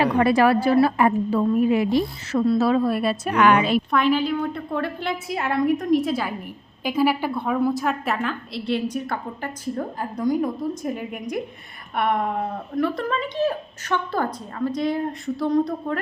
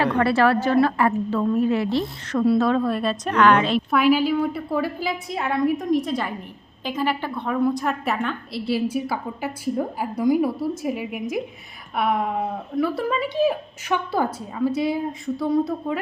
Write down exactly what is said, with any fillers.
ঘরে যাওয়ার জন্য একদমই রেডি, সুন্দর হয়ে গেছে। আর এই ফাইনালি মোটে করে ফেলেছি। আর আমি কিন্তু নিচে যাইনি, এখানে একটা ঘর মোছার টানা এই গেঞ্জির কাপড়টা ছিল, একদমই নতুন ছেলের গেঞ্জি, নতুন মানে কি শক্ত আছে, আমি যে সুতো মতো করে